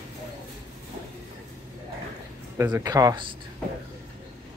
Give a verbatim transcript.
There's a cost